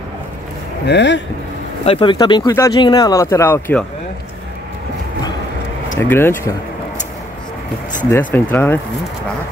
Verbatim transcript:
É? Aí pra ver que tá bem cuidadinho, né? Na lateral aqui, ó. É. É grande, cara. Se desce pra entrar, né? Entrar.